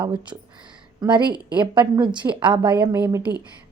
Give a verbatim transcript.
కావచ్చు. మరి ఎప్పటి నుంచి ఆ భయం ఏమిటి?